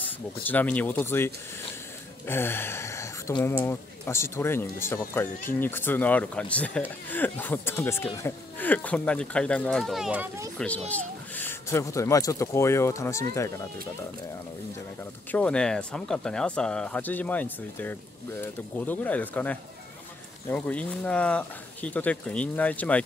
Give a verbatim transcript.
僕ちなみにおとつい、えー、太もも足トレーニングしたばっかりで筋肉痛のある感じで登ったんですけどね、こんなに階段があるとは思わなくてびっくりしました。ということで、まあ、ちょっと紅葉を楽しみたいかなという方はね、あのいいんじゃないかなと。今日ね寒かったね、朝はちじまえに続いて、えー、とごどぐらいですかね。で僕インナーヒートテックにインナーいちまい